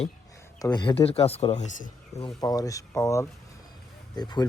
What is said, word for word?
তবে হেডের কাজ করা হয়েছে এবং পাওয়ার পাওয়ার এই ফুয়েল